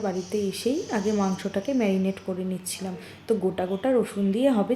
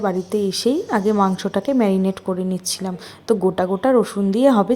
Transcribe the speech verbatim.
বাড়িতে এসেই আগে মাংসটাকে ম্যারিনেট করে নিচ্ছিলাম। তো গোটা গোটা রসুন দিয়ে হবে